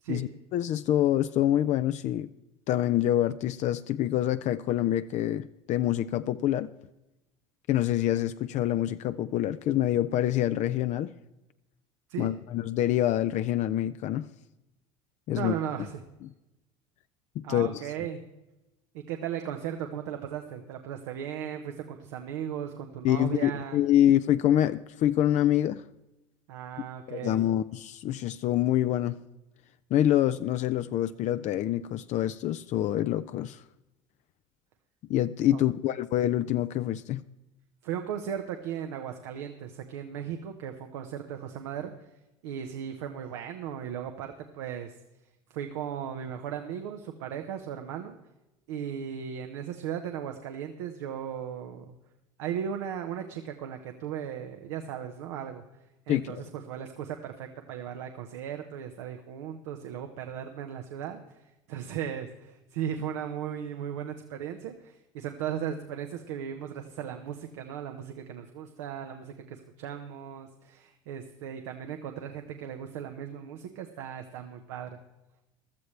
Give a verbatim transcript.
Y sí, Sí, pues estuvo, estuvo muy bueno, sí. También llevo artistas típicos acá de Colombia que, de música popular, que no sé si has escuchado la música popular, que es medio parecida al regional, más o sí. menos derivada del regional mexicano. Es No, muy no, no, sí. bueno. Ah, ok. Entonces, ¿Y qué tal el concierto? ¿Cómo te la pasaste? ¿Te la pasaste bien? ¿Fuiste con tus amigos, con tu y fui, novia? fui, fui con, fui con una amiga. Ah, ok. Estamos, uy, estuvo muy bueno. No, y los, no sé, los juegos pirotécnicos, todo esto estuvo de locos. ¿Y, a ti- y tú Oh, cuál fue el último que fuiste? fui a un concierto aquí en Aguascalientes, aquí en México, que fue un concierto de José Madero, y sí, fue muy bueno. Y luego aparte, pues, fui con mi mejor amigo, su pareja, su hermano, y en esa ciudad, en Aguascalientes, yo... Ahí vive una, una chica con la que tuve, ya sabes, ¿no? Algo. Sí, Entonces, claro. pues fue la excusa perfecta para llevarla al concierto y estar ahí juntos y luego perderme en la ciudad. Entonces, sí, fue una muy, muy buena experiencia. Y son todas esas experiencias que vivimos gracias a la música, ¿no? La música que nos gusta, la música que escuchamos, este, y también encontrar gente que le guste la misma música está, está muy padre.